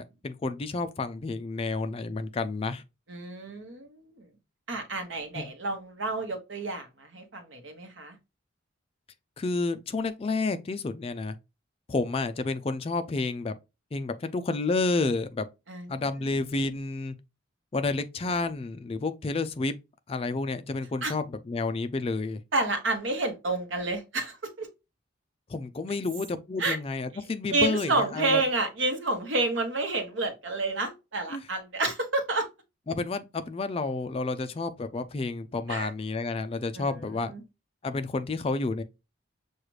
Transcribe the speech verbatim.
เป็นคนที่ชอบฟังเพลงแนวไหนเหมือนกันนะ อืมอาอ่าไหนไหนอืมลองเล่ายกตัวอย่างมาให้ฟังหน่อยได้ไหมคะคือช่วงแรกๆที่สุดเนี่ยนะผมอะจะเป็นคนชอบเพลงแบบเพลงแบบ Tattoo Color แบบ อา Adam Levine One Direction หรือพวก Taylor Swift อะไรพวกเนี้ยจะเป็นคนชอบแบบแนวนี้ไปเลยแต่ละอันไม่เห็นตรงกันเลย ผมก็ไม่รู้ว่าจะพูดยังไงอะ Justin Bieber Jeans อย่างของเพลเงี้ยอาเรางอะ Jeans ของเพลงมันไม่เห็นเหมือนกันเลยนะแต่ละอันเนี่ย เอาเป็นว่าเอาเป็นว่าเราเราเราจะชอบแบบว่าเพลงประมาณนี้แล้วกันครับเราจะอืชอบแบบว่ามอาเป็นคนที่เขาอยู่ใน